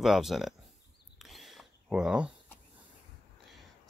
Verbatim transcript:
valves in it. Well,